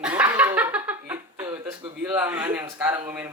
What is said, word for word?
dulu gitu. Terus gue bilang kan yang sekarang gue main